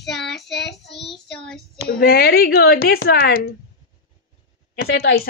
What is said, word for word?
Saucer, sea saucer. Very good. This one. Kasi ito ay